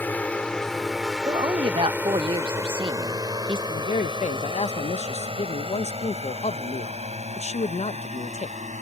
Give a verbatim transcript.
For only about four years or so, tasting very faint, I asked my mistress to give me one spoonful of the meal, but she would not give me a tip.